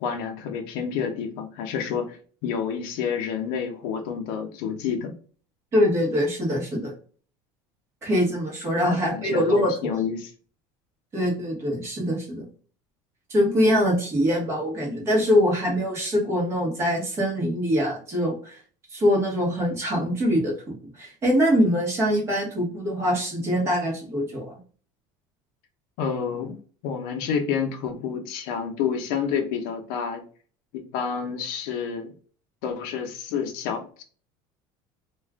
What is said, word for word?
花莲特别偏僻的地方，还是说有一些人类活动的足迹的？对对对，是的，是的，可以这么说。然后还会有骆驼，挺有意思。对对对，是的，是的，就是不一样的体验吧，我感觉。但是我还没有试过那种在森林里啊这种做那种很长距离的徒步。哎，那你们像一般徒步的话，时间大概是多久啊？呃，我们这边徒步强度相对比较大，一般是都是四小